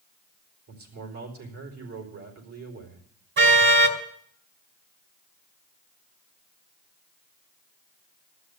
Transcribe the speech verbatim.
Once more mounting her, he rode rapidly away.